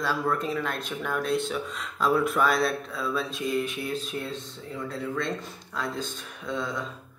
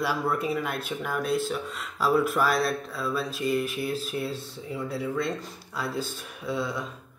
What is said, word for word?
I'm working in a night shift nowadays, so I will try that uh, when she she is she is you know delivering, I just uh,